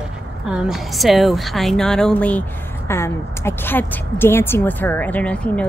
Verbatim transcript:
Um, so I not only, um, I kept dancing with her. I don't know if you know